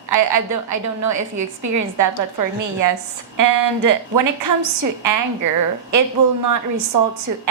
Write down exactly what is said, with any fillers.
I, I don't I don't know if you experienced that, but for me, yes. And when it comes to anger, it will not result to